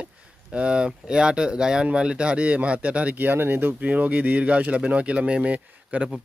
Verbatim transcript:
එයාට ගයන් මල්ලිට හරි මහත්තයාට හරි කියන්න නිදුක් නිරෝගී දීර්ඝායුෂ ලැබෙනවා කියලා මේ මේ කරපු